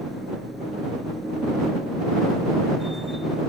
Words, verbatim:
(no speech)